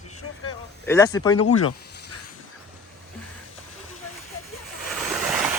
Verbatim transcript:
C'est chaud, frère. Et là, c'est pas une rouge.